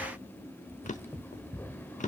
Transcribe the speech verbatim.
(no speech)